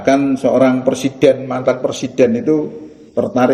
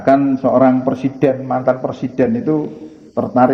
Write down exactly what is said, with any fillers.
Kan seorang presiden, mantan presiden itu tertarik